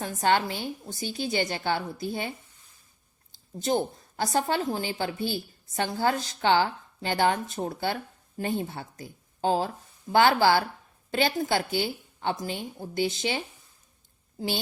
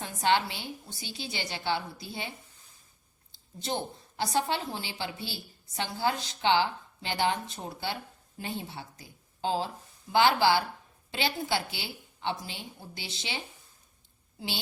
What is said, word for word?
संसार में उसी की जय जयकार होती है जो असफल होने पर भी संघर्ष का मैदान छोड़कर नहीं भागते और बार बार प्रयत्न करके अपने उद्देश्य में